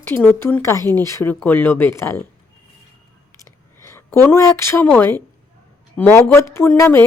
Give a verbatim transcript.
একটি নতুন কাহিনী শুরু করলো বেতাল। কোনো এক সময় মগধপুর নামে